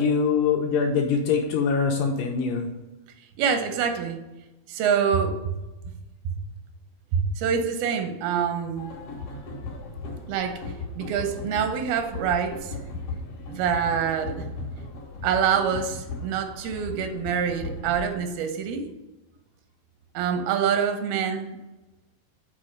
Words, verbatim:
you that you take to learn something new. Yes, exactly. So so it's the same. Um, like because now we have rights that allow us not to get married out of necessity. Um, a lot of men